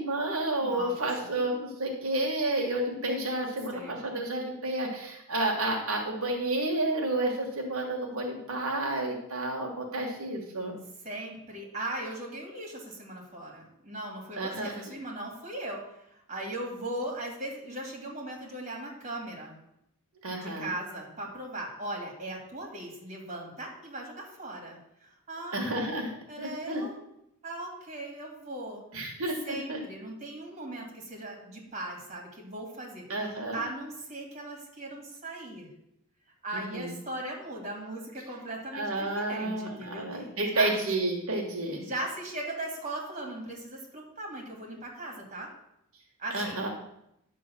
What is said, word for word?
Não, eu faço Nossa. não sei quê, eu limpei já semana passada eu já Certo. limpei a a a o banheiro, essa semana eu não vou limpar e tal, acontece isso. Sempre. Ah, eu joguei o lixo essa semana fora. Não, não foi você, foi Aham. sua irmã. Não, fui eu. Aí eu vou às vezes já cheguei ao momento de olhar na câmera de Aham. casa pra provar: "Olha, é a tua vez, levanta e vai jogar fora". "Ah, era eu? Ah, ok, eu vou". Sempre, não tem um momento que seja de paz, sabe, que vou fazer, a Aham. não ser que elas queiram sair. Aí a Uhum. história muda, a música é completamente diferente, entendeu. Ah, Já entendi, entendi. já se chega da escola falando: "Não precisa se preocupar mãe que eu vou limpar a casa, tá?". Assim. Aham.